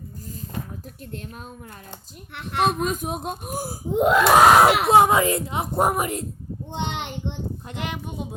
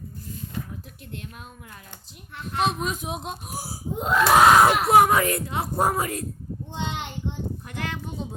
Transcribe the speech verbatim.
음, 어떻게 내 마음을 알았지? 아, 뭐였어? 아까? 우와, 아쿠아마린, 아쿠아마린. 우와, 이거 가장 예쁜 거 뭐?